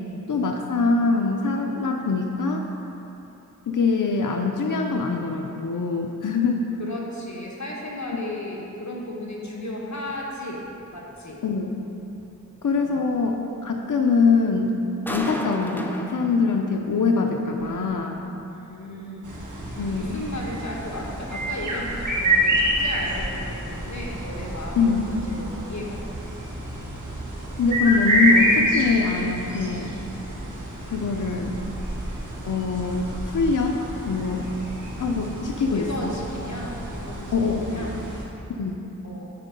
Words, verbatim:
또 막상 살다 보니까 그게 안 중요한 건 아니더라고. 그렇지. 사회생활이 그런 부분이 중요하지. 맞지? 어. 그래서 가끔은 안타까워. 사람들한테 오해받을까 봐. 음, 무슨 음. 말인지 알 것 같아. 아까 얘기한 것처럼 첫째 아이를 보는데 너의 마음은 음. 이해가 돼. 근데 그럼 너는 어떻게 아이한테 그거를 어 풀려? 뭐 하고 지키고 있어? 왜 너 안 시키냐? 어. 어. 음. 어,